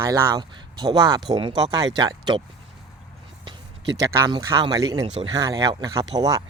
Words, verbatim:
สายลาวเพราะว่าผมก็ใกล้จะจบกิจกรรมข้าวมะลิหนึ่งศูนย์ห้าแล้วนะครับเพราะว่า